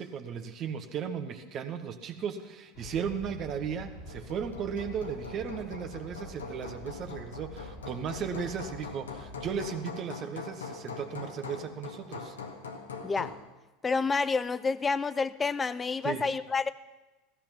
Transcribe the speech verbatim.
Cuando les dijimos que éramos mexicanos, los chicos hicieron una algarabía, se fueron corriendo, le dijeron al de las cervezas y el de las cervezas regresó con más cervezas y dijo, yo les invito a las cervezas y se sentó a tomar cerveza con nosotros. Ya, pero Mario, nos desviamos del tema, me ibas sí. a ayudar